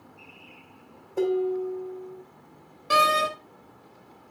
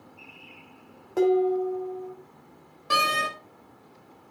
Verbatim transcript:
(no speech)